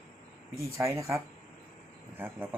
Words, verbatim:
วิธีใช้นะครับนะครับเราก็